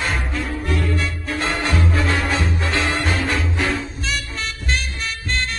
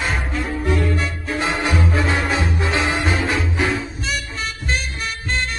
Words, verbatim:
(no speech)